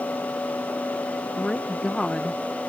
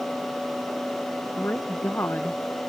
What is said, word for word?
Great God.